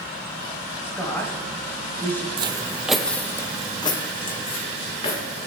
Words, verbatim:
Scott.